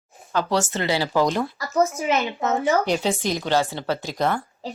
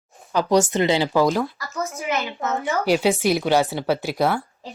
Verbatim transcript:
అపోస్తలుడైన పౌలు అపోస్తలుడైన పౌలు ఎఫెసీయులకు రాసిన పత్రిక